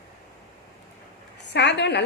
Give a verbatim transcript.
சாதம்